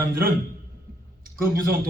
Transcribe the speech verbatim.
사람들은 그 무서운